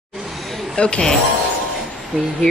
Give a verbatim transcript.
Okay, we hear